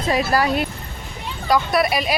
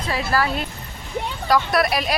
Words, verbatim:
साईडला आहे doctor L